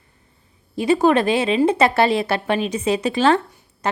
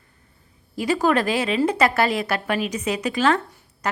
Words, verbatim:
இது கூடவே ரெண்டு தக்காளியை கட் பண்ணிவிட்டு சேர்த்துக்கலாம்.